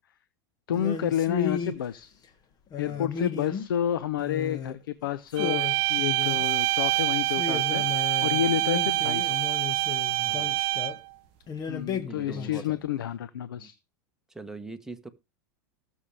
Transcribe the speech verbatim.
तुम कर लेना यहाँ से बस, एयरपोर्ट से बस हमारे घर के पास ये एक चौक है, वहीं पे उतारता है और ये लेता है सिर्फ ढाई सौ। तो इस चीज़ में तुम ध्यान रखना बस। चलो ये चीज़ तो